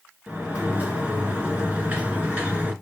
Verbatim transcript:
(no speech)